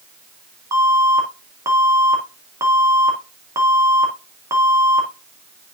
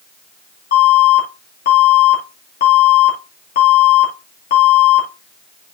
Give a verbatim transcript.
(no speech)